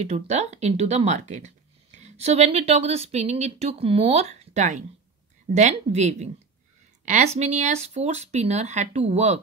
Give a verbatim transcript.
into the, into the market. So when we talk the spinning, it took more time than weaving. As many as four spinners had to work